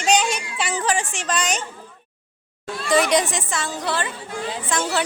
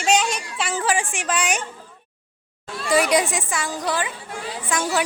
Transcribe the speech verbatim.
চাংঘৰ আছে বাই তো এটা হচ্ছে চাংঘৰ চাংঘৰ